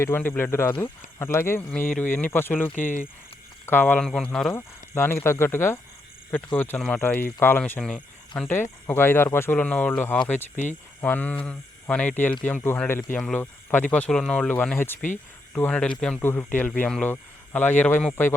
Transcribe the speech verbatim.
ఎటువంటి బ్లడ్ రాదు. అట్లాగే మీరు ఎన్ని పశువులకి కావాలనుకుంటున్నారో దానికి తగ్గట్టుగా పెట్టుకోవచ్చు అనమాట ఈ పాల మిషన్ని. అంటే ఒక ఐదారు పశువులు ఉన్నవాళ్ళు half HP, one one eighty LPM, two hundred ఎల్పిఎంలో, పది పశువులు ఉన్నవాళ్ళు one HP, two hundred LPM, two fifty ఎల్పిఎంలో, అలాగే ఇరవై ముప్పై